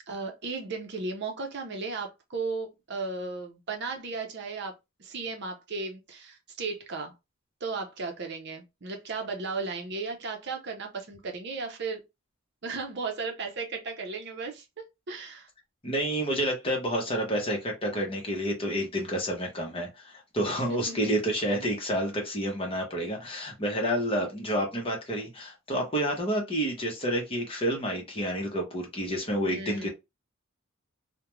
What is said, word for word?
अ, एक दिन के लिए मौका क्या मिले आपको अ, बना दिया जाए आप सीएम आपके स्टेट का, तो आप क्या करेंगे? मतलब क्या बदलाव लाएंगे या क्या क्या करना पसंद करेंगे, या फिर बहुत सारा पैसा इकट्ठा कर लेंगे बस? नहीं, मुझे लगता है बहुत सारा पैसा इकट्ठा करने के लिए तो एक दिन का समय कम है। तो उसके लिए तो शायद एक साल तक सीएम बनना पड़ेगा। बहरहाल, जो आपने बात करी, तो आपको याद होगा कि जिस तरह की एक फिल्म आई थी अनिल कपूर की, जिसमें वो एक दिन के हम्म।